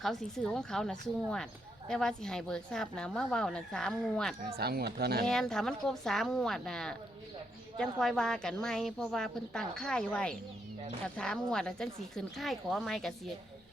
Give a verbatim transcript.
เขาสิซื้อของเขาน่ะสู้งวดแต่ว่าสิให้เบิกทราบนะมาเว้าน่ะสามงวดสามงวดเท่านั้นแม่นถ้ามันครบสามงวดน่ะจังค่อยว่ากันใหม่เพราะว่าเพิ่นตั้งค่ายไว้ถ้าสามงวดจังสิขึ้นค่ายขอใหม่ก็สิ